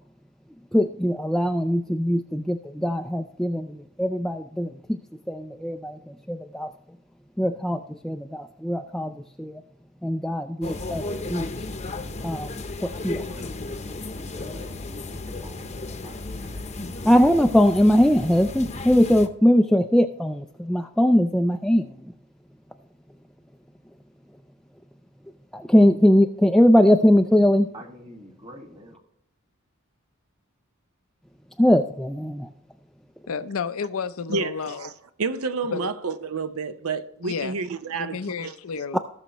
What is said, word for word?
put, you know, allowing you to use the gift that God has given you. Everybody doesn't teach the same, but everybody can share the gospel. We're called to share the gospel. We're called to share, and God gives us uh, what He wants. I have my phone in my hand, husband. Maybe so. Maybe it's your headphones, because my phone is in my hand. Can can you can everybody else hear me clearly? I can hear you great now. Husband. Uh, no, it was a little yeah. low. It was a little but, muffled a little bit, but we yeah, can hear you loud. We can hear you clearly.